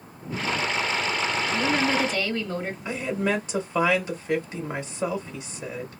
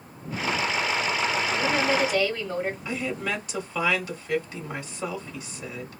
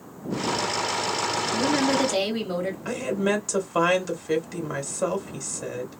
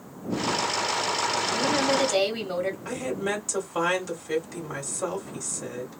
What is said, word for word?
You remember the day we motored? I had meant to find the fifty myself, he said.